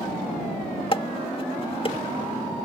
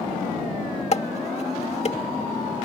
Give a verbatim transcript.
(no speech)